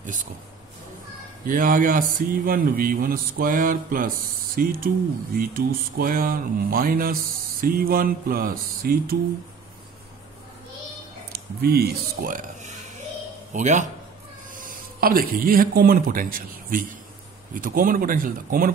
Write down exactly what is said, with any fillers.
इसको, ये आ गया सी one we one square plus C to we to square minus C one plus C to we square. हो गया। अब देखिए ये है कॉमन पोटेंशियल V, ये तो कॉमन पोटेंशियल था। कॉमन